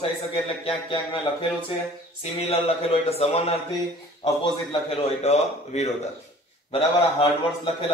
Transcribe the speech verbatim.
થઈ શકે એટલે ક્યાંક ક્યાંક મેં લખેલું છે સિમિલર લખેલું હોય તો સમાનાર્થી, ઓપોઝિટ લખેલું હોય તો વિરોધાર્થી. બરાબર. આ હાર્ડ વર્ડ્સ લખેલા